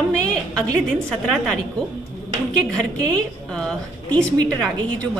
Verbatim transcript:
में अगले दिन सत्रह तारीख को उनके घर के तीस मीटर आगे ही जो